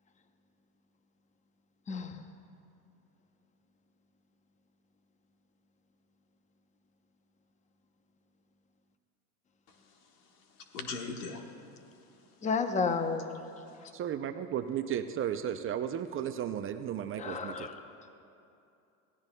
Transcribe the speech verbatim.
うん。Zaza. Sorry, my mic was muted. Sorry, sorry, sorry. I was even calling someone. I didn't know my mic was muted.